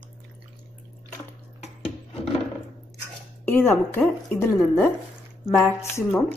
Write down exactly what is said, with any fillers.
ഇനി നമുക്ക് ഇതിൽ നിന്ന് മാക്സിമം